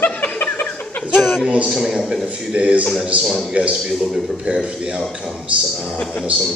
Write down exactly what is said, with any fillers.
The tribunal is coming up in a few days, and I just want you guys to be a little bit prepared for the outcomes. Uh, I know some